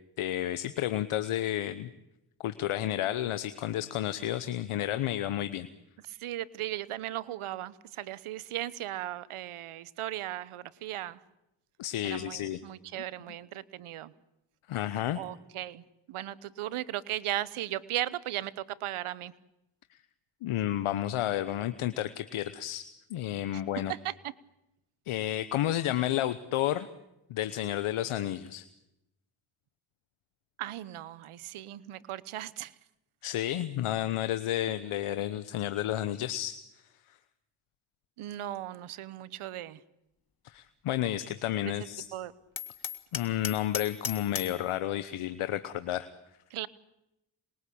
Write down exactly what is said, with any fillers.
Eh, sí, preguntas de cultura general, así con desconocidos, y en general me iba muy bien. Sí, de trivia, yo también lo jugaba, que salía así ciencia, eh, historia, geografía. Era Sí, sí, muy, sí. muy chévere, muy entretenido. Ajá. Ok, bueno, tu turno y creo que ya si yo pierdo, pues ya me toca pagar a mí. Mm, Vamos a ver, vamos a intentar que pierdas. Em, bueno, eh, ¿cómo se llama el autor del Señor de los Anillos? Ay, no, ahí sí, me corchaste. Sí, no, no eres de leer El Señor de los Anillos. No, no soy mucho de, Bueno, y es que también de ese tipo de... es un nombre como medio raro, difícil de recordar. Claro.